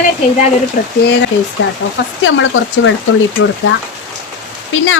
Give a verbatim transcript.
അങ്ങനെ ചെയ്താൽ ഒരു പ്രത്യേക ടേസ്റ്റ് ആട്ടോ. ഫസ്റ്റ് നമ്മൾ കുറച്ച് വെളുത്തുള്ളി ഇട്ട് കൊടുക്കുക. പിന്നെ